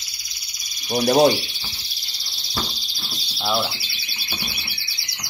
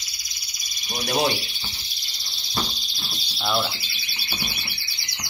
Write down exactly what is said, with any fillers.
¿Por dónde voy? Ahora.